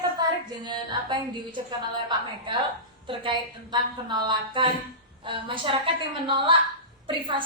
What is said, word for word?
Tertarik dengan apa yang diucapkan oleh Pak Michael terkait tentang penolakan uh, masyarakat yang menolak privasi